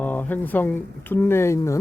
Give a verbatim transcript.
어, 행성 둔내에 있는